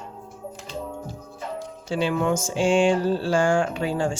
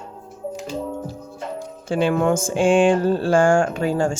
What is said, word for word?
Tenemos el, la reina de